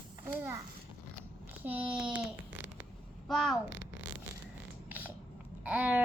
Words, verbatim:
เสื้อเคเป้าเอ